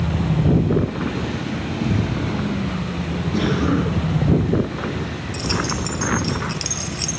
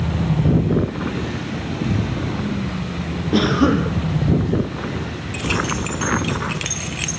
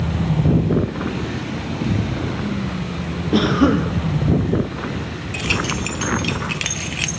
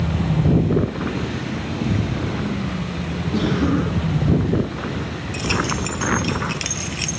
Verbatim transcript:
(no speech)